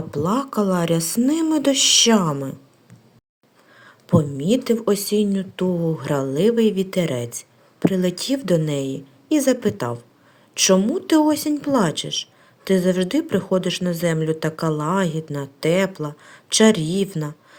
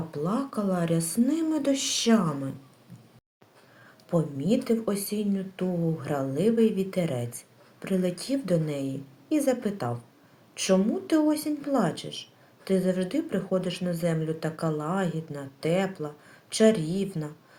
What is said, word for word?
плакала рясними дощами. Помітив осінню тугу граливий вітерець, прилетів до неї і запитав: «Чому ти, осінь, плачеш? Ти завжди приходиш на землю така лагідна, тепла, чарівна.